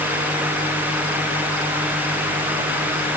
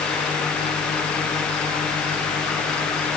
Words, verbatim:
(no speech)